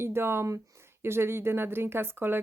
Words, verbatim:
idą, jeżeli idę na drinka z kolegą,